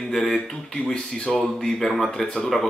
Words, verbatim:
spendere tutti questi soldi per un'attrezzatura così